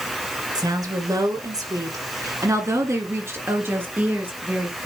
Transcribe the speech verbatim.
Sounds were low and sweet, and although they reached Ojo's ears very